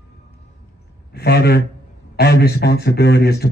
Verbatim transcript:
Father, our responsibility is to